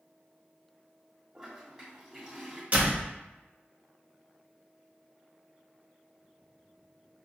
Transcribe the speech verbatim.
(no speech)